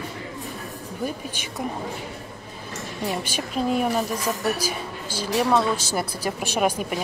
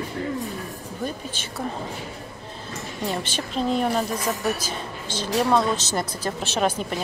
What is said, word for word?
Выпечка. Не, вообще про нее надо забыть. Желе молочное. Кстати, я в прошлый раз не поняла.